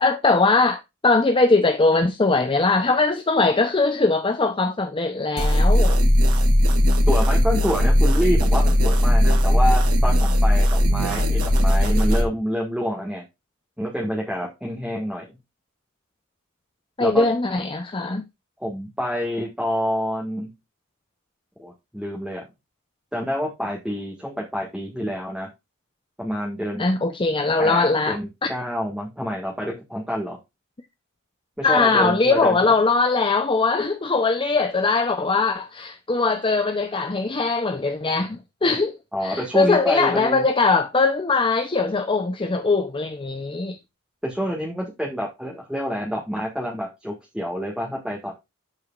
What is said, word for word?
เออ แต่ว่าตอนที่ไปจิ Jack Go มันสวยไหมล่ะ ถ้ามันสวยก็คือถือว่าประสบความสำเร็จแล้ว สวยไหม ก็สวยนะ คุณลี่ ผมว่ามันสวยมากนะ แต่ว่าตอนผมไปดอกไม้ ไอ้ดอกไม้มันเริ่ม เริ่มร่วงแล้วไง มันก็เป็นบรรยากาศแบบแห้ง ๆ หน่อย ไปเดแล้วก็ือนไหนอะคะ? ผมไปตอน โอ้โฮ ลืมเลยอะ จำได้ว่าปลายปี ช่วงปลาย ๆ ปีที่แล้วนะ ประมาณเดือน อา โอเค งั้นเราแปด รอดแล้เดืว อน เก้า มั้ง ทำไม เราไปด้วย พร้อมกันเหรอ? ไม่เปลใช่ ่า เดือน ลี่บเราเดอืน กว่าเรารอดแล้ว เพราะว่า เพราะว่าลี่อะจะได้แบบว่า กลัวเจอบรรยากาศแห้ง ๆ เหมือนกันไง อ๋อ แต่ชแล่้วฉวงนัี้นไไปก็อยากไมดั้น บรรยากาศแบบต้นไม้เขียวชอุ่ม เขียวชอุ่ม อะไรอย่างงี้ แต่ช่วงเดือนนี้มันก็จะเป็นแบบ เขาเรียก เขาเรียกว่าอะไรนะ ดอกไม้กำลังแบบเขียว ๆ เลยเปล่า ถ้าไปตอน